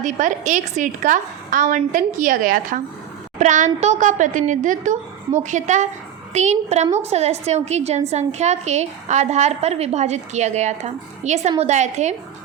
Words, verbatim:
पर एक सीट का आवंटन किया गया था। प्रांतों का प्रतिनिधित्व मुख्यतः तीन प्रमुख सदस्यों की जनसंख्या के आधार पर विभाजित किया गया था। ये समुदाय थे